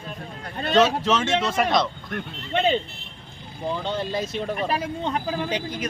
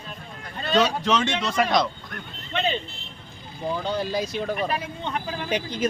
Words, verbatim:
जोंडी दोसा खाओ बड़ L I सी गोटे कर